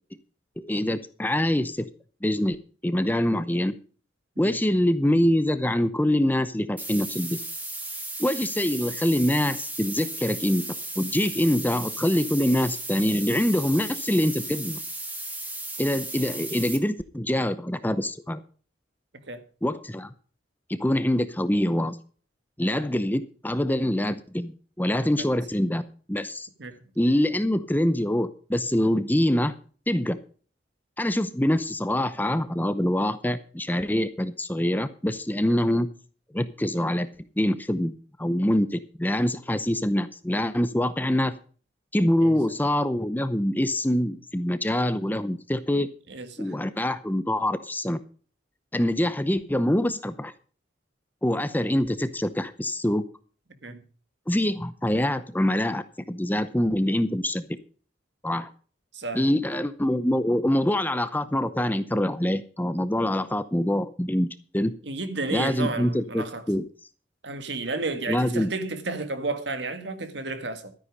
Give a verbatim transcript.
إذا عايز تفتح بزنس في مجال معين، وإيش اللي بيميزك عن كل الناس اللي فاتحين نفس البزنس؟ وإيش الشيء اللي يخلي الناس تتذكرك أنت وتجيك أنت وتخلي كل الناس الثانيين اللي عندهم نفس اللي أنت تقدمه؟ إذا إذا إذا قدرت تجاوب على هذا السؤال، وقتها يكون عندك هوية واضحة. لا تقلد أبداً، لا تقلد ولا تمشي ورا الترندات بس، لأنه الترند يعود بس القيمة تبقى. أنا شفت بنفسي صراحة على أرض الواقع مشاريع بدأت صغيرة بس لأنهم ركزوا على تقديم خدمة أو منتج لامس أحاسيس الناس، لامس واقع الناس، كبروا وصاروا لهم اسم في المجال ولهم ثقل وأرباحهم طارت في السماء. النجاح حقيقة مو بس أرباح، هو أثر أنت تتركه في السوق وفي حياة عملائك في حد ذاتهم اللي أنت مستهدف. صراحة موضوع العلاقات مرة ثانية نكرر عليه، موضوع العلاقات موضوع مهم جدا جدا. لازم أنت أهم شيء، لأنه يعني تفتح تفتح لك أبواب ثانية يعني ما كنت مدركها أصلا.